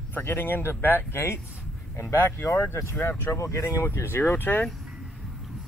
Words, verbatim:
for getting into back gates and backyards that you have trouble getting in with your zero turn,